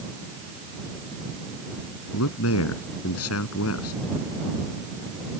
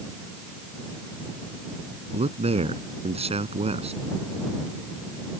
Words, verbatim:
Look there in the southwest.